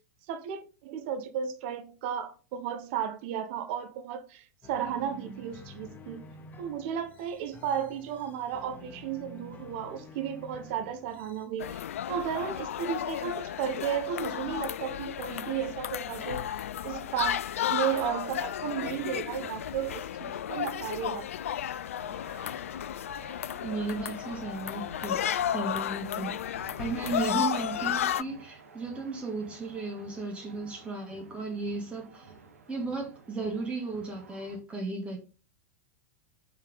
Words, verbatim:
सबने भी surgical strike का बहुत साथ दिया था और बहुत सराहना की थी उस चीज़ की। तो मुझे लगता है इस बार भी जो हमारा ऑपरेशन सिंदूर हुआ, उसकी भी बहुत ज़्यादा सराहना हुई। तो अगर हम इस तरीके का कुछ करते हैं, तो मुझे नहीं लगता कि कहीं भी ऐसा होगा जो इस बात में अ, सक्षम नहीं होगा या फिर इस चीज़ को नकारेगा। मेरी बात से सहमत हूँ कर रही हो तुम। और मैं ये भी मानती हूँ कि जो तुम सोच रहे हो सर्जिकल स्ट्राइक और ये सब, ये बहुत ज़रूरी हो जाता है कहीं कहीं।